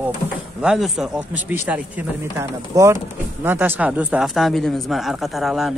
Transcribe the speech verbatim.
Hop. Va do'stlar oltmish besh talik temir metani bor. Bundan tashqari do'stlar avtomobilimiz mana orqa taraflarini